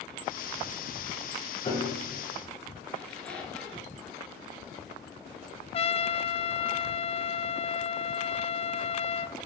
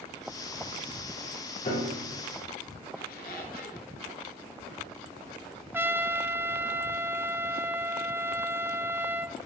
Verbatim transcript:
(no speech)